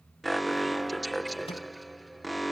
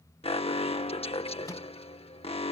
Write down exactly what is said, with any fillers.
Enemy detected.